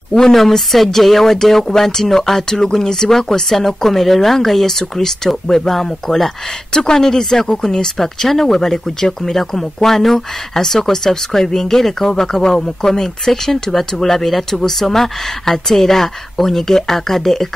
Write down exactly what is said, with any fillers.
Uno omusajja yawaddeyo okuba nti no atulugunyizibwa kw'ossa n'okkomererwa nga Yesu Kristo bwe baamukola. Tukwanirizaako ku Newspark channel webale kujja kumirako mukwano asooka subscribing erekawo bakabwawo mu comment section tuba tubulaba era tubusoma ate era onyige akade